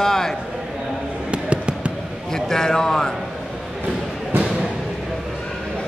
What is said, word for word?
Side. Hit that arm.